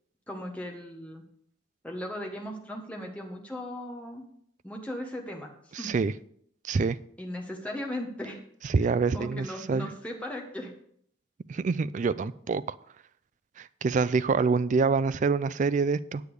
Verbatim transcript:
Como que el, el loco de Game of Thrones le metió mucho, mucho de ese tema, Sí, sí, innecesariamente, sí, a veces como que no, no innecesario. sé para qué. Yo tampoco. Quizás dijo, algún día van a hacer una serie de esto.